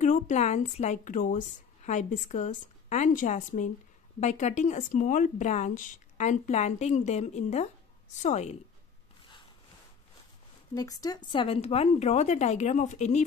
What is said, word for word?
Grow plants like rose, hibiscus and jasmine by cutting a small branch and planting them in the soil. Next, seventh one, draw the diagram of any